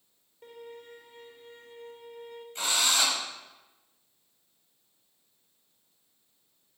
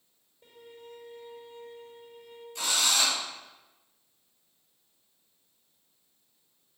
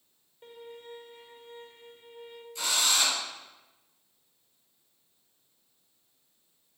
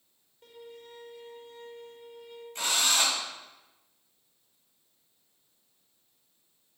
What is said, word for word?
(no speech)